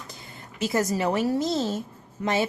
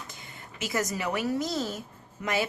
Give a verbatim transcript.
Because knowing me, my